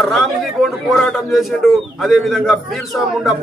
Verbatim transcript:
రామ్జీ గోండ్ పోరాటం చేసిండు, అదే విధంగా బిర్సా ముండా